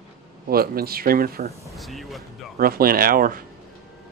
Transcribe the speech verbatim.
what, been streaming for roughly an hour.